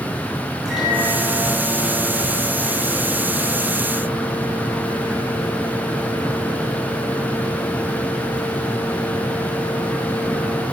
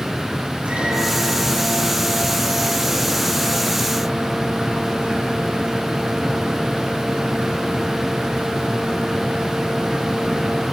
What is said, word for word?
(no speech)